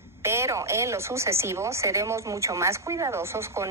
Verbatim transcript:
pero en lo sucesivo seremos mucho más cuidadosos con